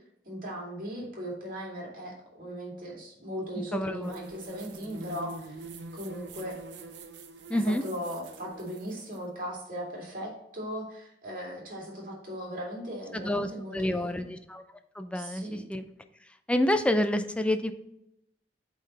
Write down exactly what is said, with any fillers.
Entrambi, poi Oppenheimer è ovviamente s molto Un di suo prima, capolavoro. anche Seventeen, però comunque è Mh-mh. stato fatto benissimo, il cast era perfetto, ehm, cioè è stato fatto È veramente stato veramente molto superiore bene. diciamo, molto bene, sì, Sì. sì. E invece delle serie ti